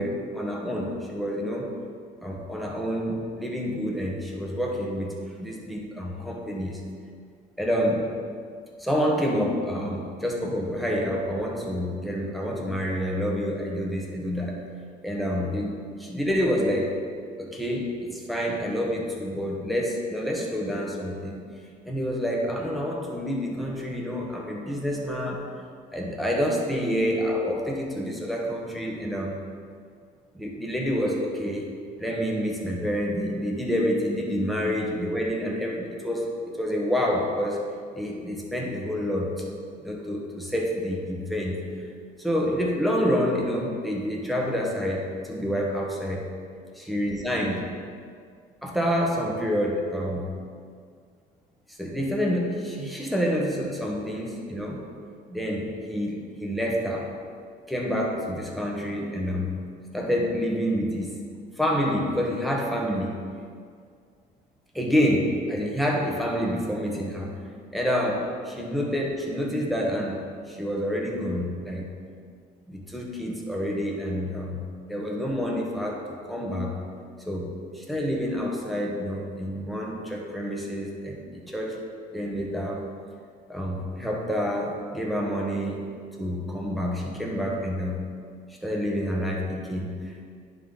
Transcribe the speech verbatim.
on her own. She was, you know, um, on her own, living good, and she was working with these big um, companies. And um, someone came up, um, just spoke up, hi, I, I want to get, I want to marry you, I love you, I do this, I do that. And um, the, she- the lady was like, okay, it's fine, I love you too, but let's, you know, let's slow down something. And he was like, I don't know, I want to leave the country, you know, I'm a businessman, and I don't stay here, I'll, I'll take you to this other country. And um, the, the lady was okay. Let me meet my parents. They, they did everything, did the marriage, the wedding, and everything. It was it was a wow because they, they spent a whole lot, you know, to, to set the event. So in the long run, you know, they, they traveled outside, took the wife outside. She resigned. After some period, um, so they started. no- She, she started noticing some things, you know. Then he he left her, came back to this country, and um, started living with his family because he had family again, and he had a family before meeting her. And um, she noted she noticed that, and she was already gone, like the two kids already, and um, there was no money for her to come back. So she started living outside, you know, in one church premises. And the church then later um, helped her, gave her money to come back. She came back, and um, she started living her life again.